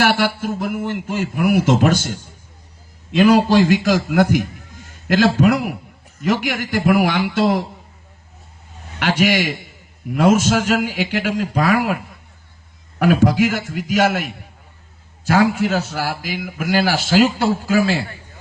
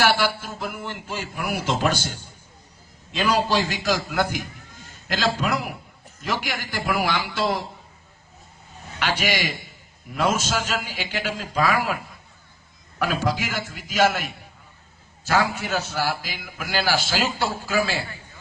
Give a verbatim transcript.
શાસ્ત્રી બનવું હોય તોય ભણવું તો પડશે, એનો કોઈ વિકલ્પ નથી. એટલે ભણવું, યોગ્ય રીતે ભણવું. આમ તો આજે નવસર્જન એકેડમી ભાણવડ અને ભગીરથ વિદ્યાલય જામખીરસરા બંનેના સંયુક્ત ઉપક્રમે